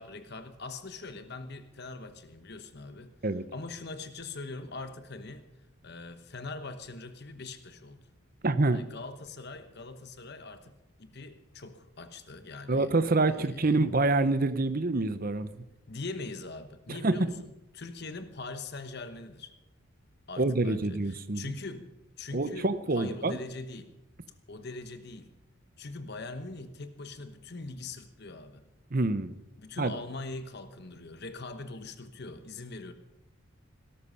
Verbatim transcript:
rekabet aslında şöyle, ben bir Fenerbahçeliyim biliyorsun abi. Evet. Ama şunu açıkça söylüyorum, artık hani e, Fenerbahçe'nin rakibi Beşiktaş oldu. Yani Galatasaray Galatasaray artık ipi çok açtı yani. Galatasaray Türkiye'nin Bayern'idir diyebilir miyiz Baran? Diyemeyiz abi. Niye biliyor musun? Türkiye'nin Paris Saint-Germain'idir O artık derece bence. diyorsun. Çünkü O çünkü çok hayır, o oldu. derece değil. O derece değil. Çünkü Bayern Münih tek başına bütün ligi sırtlıyor abi. Hmm. Bütün Ha, Almanya'yı kalkındırıyor. Rekabet oluşturtuyor. İzin veriyor.